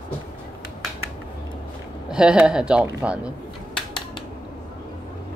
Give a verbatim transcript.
就唔煩嘅。